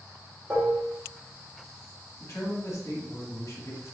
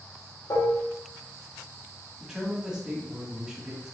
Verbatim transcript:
Determine the state where we should be